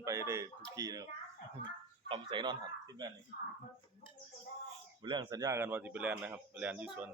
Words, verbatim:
ไปได้ทุกทีนะครับทำใส่นอนหันที่แม่นี่เรื่องสัญญากันว่าสิไปแลนด์นะครับไปแลนด์อยู่สวน